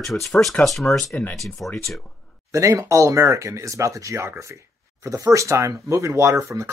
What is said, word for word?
to its first customers in nineteen forty-two. The name All-American is about the geography. For the first time, moving water from the